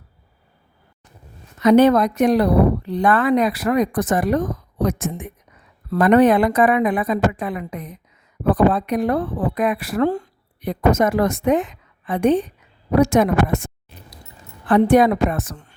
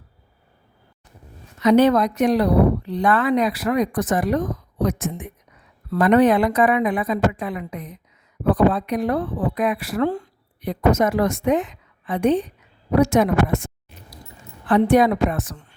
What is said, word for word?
అనే వాక్యంలో లా అనే అక్షరం ఎక్కువసార్లు వచ్చింది. మనం ఈ అలంకారాన్ని ఎలా కనిపెట్టాలంటే, ఒక వాక్యంలో ఒకే అక్షరం ఎక్కువసార్లు వస్తే అది వృత్యానుప్రాసం, అంత్యానుప్రాసం.